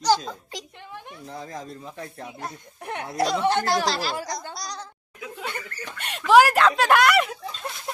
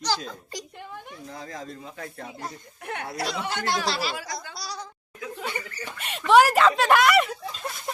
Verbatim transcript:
কিসে কিসে মানে না আমি আবির মাখাইছি আবির আবির মাখাই বলে চাপতে ধর